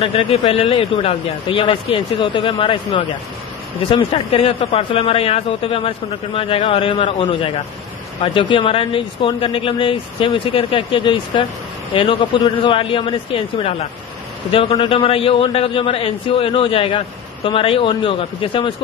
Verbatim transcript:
Tractor के पहले ए to में डाल दिया, तो ये इसकी एनसी से होते हुए हमारा इसमें हो गया। जैसे हम स्टार्ट करेंगे तो पार्सल हमारा यहाँ से होते हुए हमारे कॉन्ट्रैक्टर में आ जाएगा और ये हमारा ऑन हो जाएगा। और जो कि हमारा इसको ऑन करने के लिए हमने सेम इसी करके क्या किया, जो इसका एनओ का पुश बटन से वायर लिया, हमने इसके एनसी में डाला। तो जब कॉन्ट्रैक्टर हमारा ये ऑन रहेगा तो जो हमारा एनसी ओ एनओ हो जाएगा, तो हमारा ये ऑन नहीं होगा। फिर जैसे हम इसको